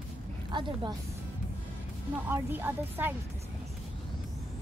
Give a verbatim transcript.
other bus. No, or the other side of this bus.